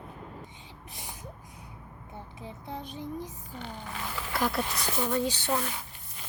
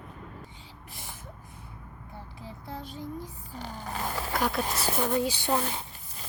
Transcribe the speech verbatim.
Так это же не сон. Как это слово не сон?